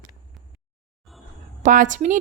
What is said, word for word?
পাঁচ মিনিট